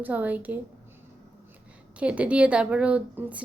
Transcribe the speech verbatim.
সবাইকে খেতে দিয়ে তারপরে